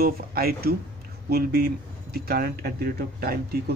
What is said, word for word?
of I two will be the current at the rate of time t equals